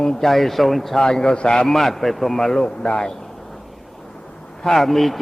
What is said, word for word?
ทรงใจทรงฌานก็สามารถไปพรหมโลกได้ถ้ามี